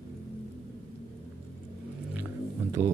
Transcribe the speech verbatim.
Untuk